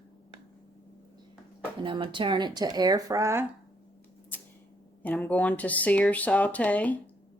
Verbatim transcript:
And I'm going to turn it to air fry. And I'm going to sear saute.